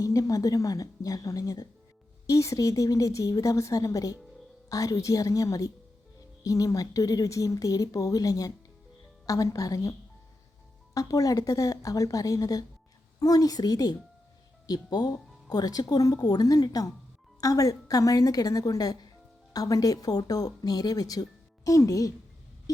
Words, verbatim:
നിന്റെ മധുരമാണ് ഞാൻ നുണഞ്ഞത്. ഈ ശ്രീദേവിൻ്റെ ജീവിതാവസാനം വരെ ആ രുചി അറിഞ്ഞാൽ മതി. ഇനി മറ്റൊരു രുചിയും തേടിപ്പോവില്ല ഞാൻ, അവൻ പറഞ്ഞു. അപ്പോൾ അടുത്തത് അവൾ പറയുന്നത്, മോനി ശ്രീദേവ്, ഇപ്പോൾ കുറച്ച് കുറുമ്പ് കൂടുന്നുണ്ട് കേട്ടോ. അവൾ കമഴ്ന്ന് കിടന്നുകൊണ്ട് അവൻ്റെ ഫോട്ടോ നേരെ വെച്ചു. എൻ്റെ